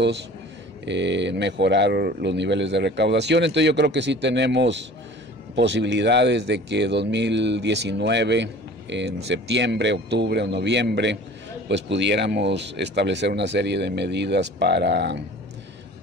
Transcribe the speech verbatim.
eh, mejorar los niveles de recaudación. Entonces yo creo que sí tenemos posibilidades de que dos mil diecinueve, en septiembre, octubre o noviembre, pues pudiéramos establecer una serie de medidas para